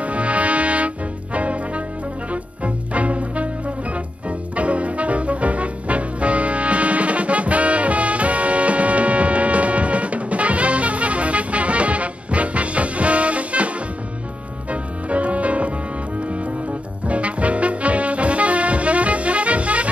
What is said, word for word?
(no speech)